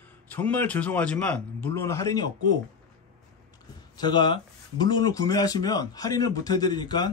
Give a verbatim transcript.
정말 죄송하지만 물론 할인이 없고, 제가 물론을 구매하시면 할인을 못 해드리니까